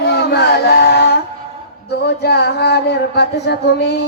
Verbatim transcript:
মালা দো জাহানের বাদশা তুমি।